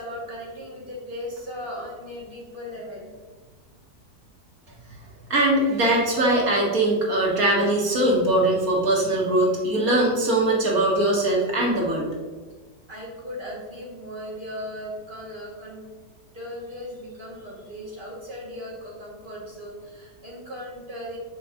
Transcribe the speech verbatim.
about connecting with a place uh, on a deeper level. And that's why I think uh, travel is so important for personal growth. You learn so much about yourself and the world. I could agree more. The con- uh, content has become published outside your co- comfort zone, encountering